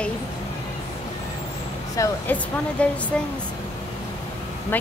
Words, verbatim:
So it's one of those things.